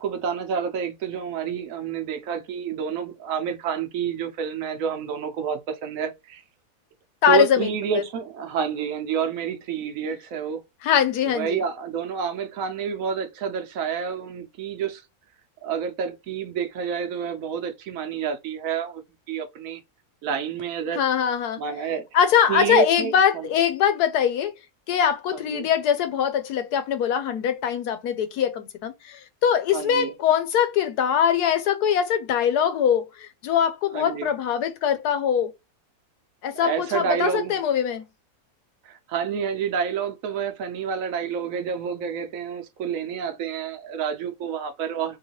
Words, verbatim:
को बताना चाह रहा था, एक तो जो हमारी हमने देखा कि दोनों आमिर खान की जो फ़िल्म है, जो हम दोनों को बहुत पसंद है, तारे वो थ्री ज़मीन पर। इडियट्स में हाँ जी, हाँ जी और मेरी थ्री इडियट्स है वो। हाँ जी, हाँ वही जी। अ, दोनों आमिर खान ने भी बहुत अच्छा दर्शाया है, उनकी जो स अगर तरकीब देखा जाए तो वह बहुत अच्छी मानी जाती है, उनकी अपनी लाइन में अगर हाँ, हाँ, हाँ। माना जाए अच्छा अच्छा सीरियसली एक बात हाँ जी। एक बात बताइए कि आपको हाँ थ्री जी। इडियट जैसे बहुत अच्छी लगती है, आपने बोला हंड्रेड टाइम्स आपने देखी है कम से कम। तो हाँ इसमें जी। कौन-सा किरदार या ऐसा कोई ऐसा डायलॉग हो, जो आपको हाँ बहुत जी। प्रभावित करता हो? ऐसा कुछ ऐसा आप बता सकते हैं डायलॉग मूवी में? हाँ जी, हाँ जी, डायलॉग तो वह फ़नी वाला डायलॉग है, जब वो क्या कहते हैं, उसको लेने आते हैं राजू को वहाँ पर और